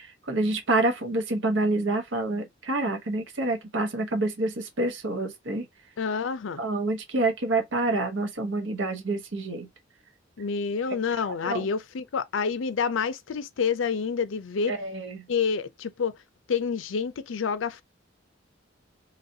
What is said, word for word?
Quando a gente para fundo assim pra analisar, fala, caraca, né? O que será que passa na cabeça dessas pessoas, né? Aham. Onde que é que vai parar a nossa humanidade desse jeito? Meu, não, aí Não, eu fico, aí me dá mais tristeza ainda de ver é, que, tipo, tem gente que joga